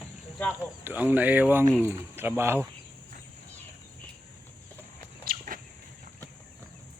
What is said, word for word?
Ito ang naewang trabaho.